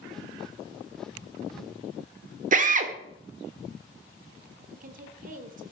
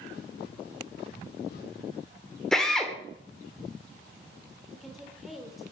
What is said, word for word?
can take paint.